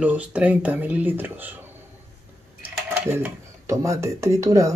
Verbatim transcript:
los treinta mililitros del tomate triturado